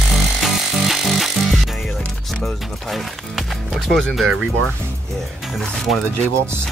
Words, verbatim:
Now you're like exposing the pipe. I'm exposing the rebar. Yeah. And this is one of the J-bolts.